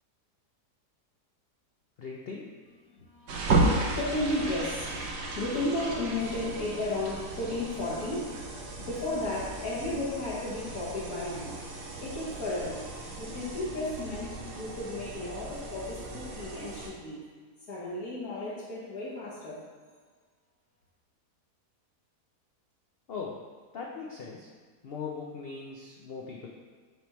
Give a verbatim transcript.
Printing? Certainly, yes. Gutenberg invented it around fourteen forty. Before that, every book had to be copied by hand. It took forever. The printing press meant you could make a lot of copies quickly and cheaply. Suddenly, knowledge spread way faster. Oh, that makes sense. More book means more people.